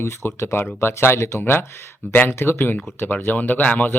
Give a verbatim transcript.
Use করতে পারো, বা চাইলে তোমরা ব্যাংক থেকেও পেমেন্ট করতে পারো। যেমন দেখো অ্যামাজন